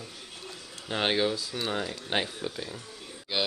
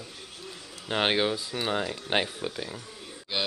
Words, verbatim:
Now to go with some knife, knife flipping.